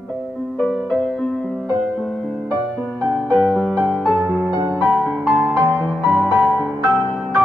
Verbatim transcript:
(no speech)